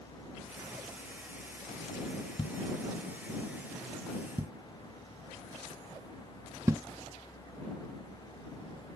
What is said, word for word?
(no speech)